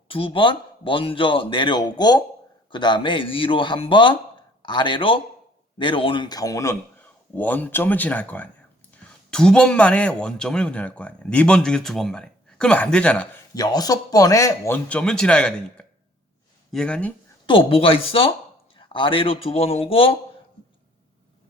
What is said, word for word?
두 번 먼저 내려오고 그 다음에 위로 한 번 아래로 내려오는 경우는 원점을 지날 거 아니야. 두 번 만에 원점을 지날 거 아니야. 네 번 중에서 두 번 만에. 그러면 안 되잖아. 여섯 번에 원점을 지나야 되니까. 이해가니? 또 뭐가 있어? 아래로 두 번 오고